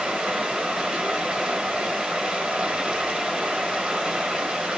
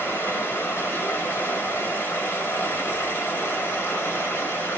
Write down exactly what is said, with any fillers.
(no speech)